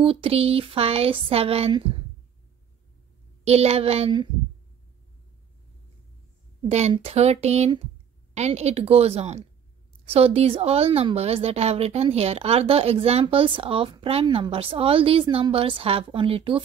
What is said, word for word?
two, three, five, seven, eleven, then thirteen, and it goes on. So these all numbers that I have written here are the examples of prime numbers. All these numbers have only two